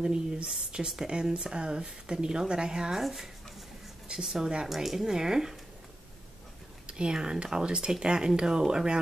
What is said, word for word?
I'm going to use just the ends of the needle that I have to sew that right in there. And I'll just take that and go around